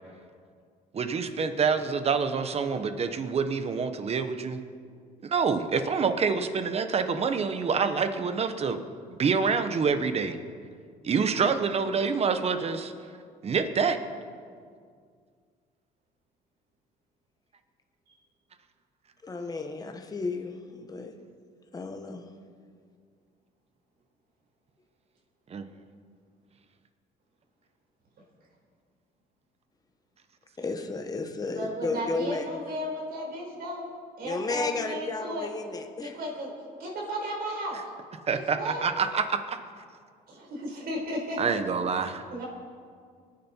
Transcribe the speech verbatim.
Would you spend thousands of dollars on someone but that you wouldn't even want to live with you? No. If I'm okay with spending that type of money on you, I like you enough to be around you every day. You struggling over there, you might as well just nip that. I mean, I feel you, but I don't know. Mm. It's a, it's a, but when I did move in with that bitch though, your man gotta be out with in it. Get the fuck out my house. I ain't gonna lie. No.